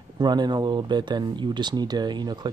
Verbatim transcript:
run in a little bit, then you would just need to, you know, click